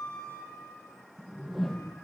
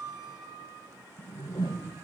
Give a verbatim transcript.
(no speech)